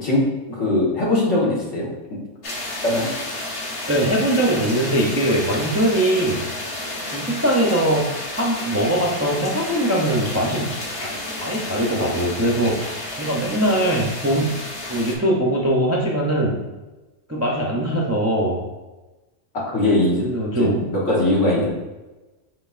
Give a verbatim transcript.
지금 그 해보신 적은 있으세요? 일단은 네, 해본 적은 있는데 이게 완전히 식당에서 먹어봤던 짜장면이랑은 맛이 많이 다르더라고요. 그래서 제가 맨날 보, 뭐 유튜브 보고도 하지만은 그 맛이 안 나서 아 그게 좀 몇 가지 이유가 있는